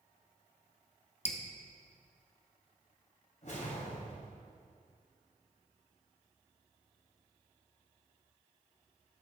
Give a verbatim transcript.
(no speech)